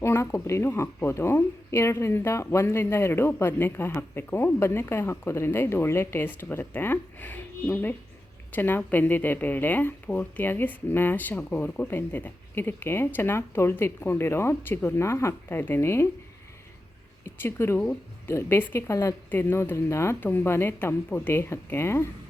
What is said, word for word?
ಒಣ ಕೊಬ್ಬರಿನೂ ಹಾಕ್ಬೋದು. ಎರಡರಿಂದ ಒಂದರಿಂದ ಎರಡು ಬದನೆಕಾಯಿ ಹಾಕಬೇಕು. ಬದನೆಕಾಯಿ ಹಾಕೋದ್ರಿಂದ ಇದು ಒಳ್ಳೆ ಟೇಸ್ಟ್ ಬರುತ್ತೆ. ನೋಡಿ ಚೆನ್ನಾಗಿ ಬೆಂದಿದೆ ಬೇಳೆ, ಪೂರ್ತಿಯಾಗಿ ಸ್ಮ್ಯಾಶ್ ಆಗೋವರೆಗೂ ಬೆಂದಿದೆ. ಇದಕ್ಕೆ ಚೆನ್ನಾಗಿ ತೊಳೆದು ಇಟ್ಕೊಂಡಿರೋ ಚಿಗುರನ್ನ ಹಾಕ್ತಾಯಿದ್ದೀನಿ. ಚಿಗುರು ಬೇಸಿಗೆ ಕಾಲ ತಿನ್ನೋದ್ರಿಂದ ತುಂಬಾ ತಂಪು ದೇಹಕ್ಕೆ.